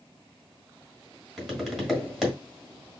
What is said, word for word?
(no speech)